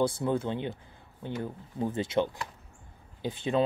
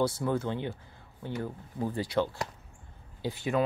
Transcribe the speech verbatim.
smooth when you when you move the choke. If you don't